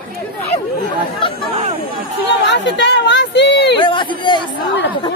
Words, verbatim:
Wasi, wasi, wasi.